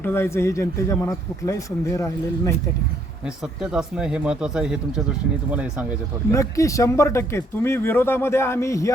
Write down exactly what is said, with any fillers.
कुठं जायचं हे जनतेच्या मनात कुठलाही संदेह राहिलेला नाही त्या ठिकाणी. म्हणजे सत्तेत असणं हे महत्त्वाचं आहे हे तुमच्या दृष्टीने तुम्हाला हे सांगायचं थोडं? नक्की शंभर टक्के. तुम्ही विरोधामध्ये आम्ही ही